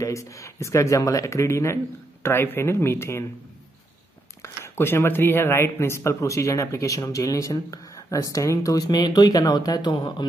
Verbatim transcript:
Gas. इसका example है एक्रिडीन and ट्राइफेनिल methane. Question number three है right principal procedure and application of जेलिनेशन staining. तो इसमें दो ही करना होता है, तो हम